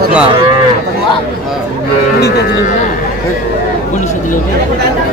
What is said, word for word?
না